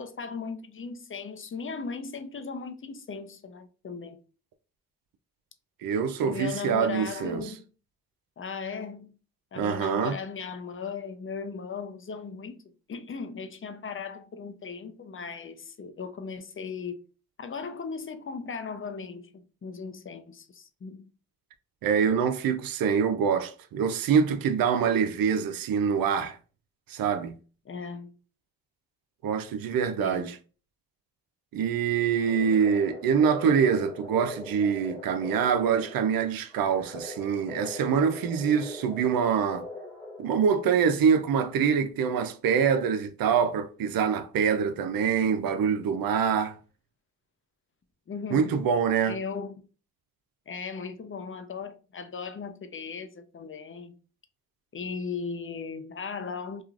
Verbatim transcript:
gostado muito de incenso. Minha mãe sempre usou muito incenso, né? Também. Eu sou viciado em incenso. Ah, é? A minha namorada, minha mãe, meu irmão usam muito. Eu tinha parado por um tempo, mas eu comecei. Agora eu comecei a comprar novamente os incensos. É, eu não fico sem, eu gosto. Eu sinto que dá uma leveza assim no ar, sabe? É. Gosto de verdade. E, e natureza, tu gosta de caminhar? Eu gosto de caminhar descalço, assim. Essa semana eu fiz isso, subi uma, uma montanhazinha com uma trilha que tem umas pedras e tal, para pisar na pedra também, barulho do mar. Uhum. Muito bom, né? Eu, é muito bom, adoro, adoro natureza também. E ah, lá onde,